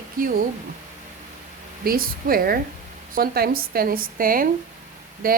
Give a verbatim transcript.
cube base square. one times ten is ten. Then